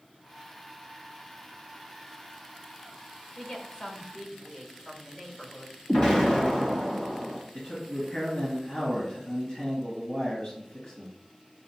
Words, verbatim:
We get some beep from the neighborhood. It took the repairmen hours to untangle the wires and fix them.